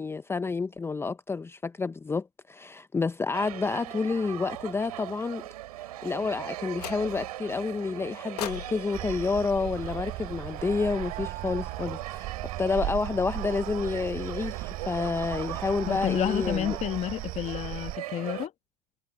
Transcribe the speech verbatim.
سنة يمكن والّا أكتر مش فاكرة بالضبط، بس قعد بقى طول الوقت ده طبعًا الأول ع كان بيحاول بقى كتير أوي إنه يلاقي حد ينقذه طيارة والّا مركب معدية وما فيش خالص، خالص، فابتدى بقى واحدة، واحدة لازم ي يعيش، فيحاول هو بقى كان لوحده إيه كمان ي في المر في ال في الطيارة؟